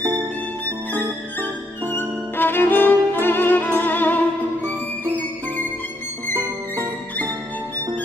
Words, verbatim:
(no speech)